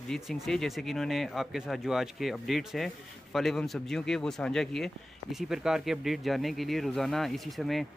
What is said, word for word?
जीत सिंह से, जैसे कि इन्होंने आपके साथ जो आज के अपडेट्स हैं फल एवं सब्जियों के वो साझा किए। इसी प्रकार के अपडेट जानने के लिए रोज़ाना इसी समय